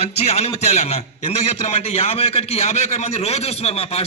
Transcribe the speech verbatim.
మంచి అనుమతి అన్న. ఎందుకు చెప్తున్నామంటే యాభై ఒకటికి యాభై ఒకటి మంది రోజు వస్తున్నారు మా